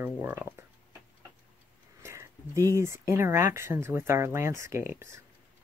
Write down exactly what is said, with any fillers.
world. These interactions with our landscapes